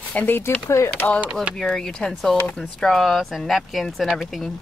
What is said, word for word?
And they do put all of your utensils and straws and napkins and everything